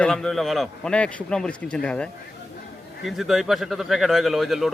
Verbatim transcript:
আলহামদুলিল্লাহ ভালো। অনেক শুকনো মরিচ কিনছেন দেখা যায়। কিনছি তো, এই পাশেটা তো প্যাকেট হয়ে গেল, ওই যে লোড